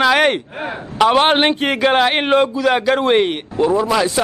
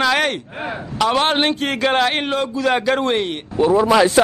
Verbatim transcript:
ay abaal ninkii galaa in loo gudaa garweey war war ma haysa